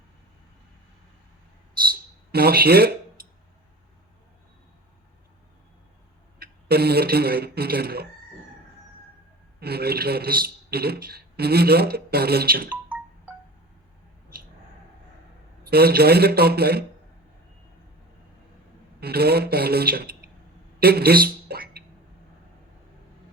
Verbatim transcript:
Now here, one more thing I we can draw. I will draw this delete. We will draw the parallel chunk. So join the top line. Draw a parallel chunk. Take this point.